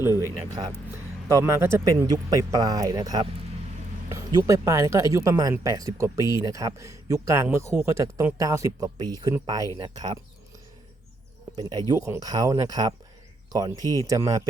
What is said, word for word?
เลยนะครับต่อมาก็จะเป็นยุคปลายๆนะครับยุคปลายๆก็อายุประมาณแปดสิบกว่าปีนะครับยุคกลางเมื่อคู่ก็จะต้องเก้าสิบกว่าปีขึ้นไปนะครับเป็นอายุของเขานะครับก่อนที่จะมาเป็น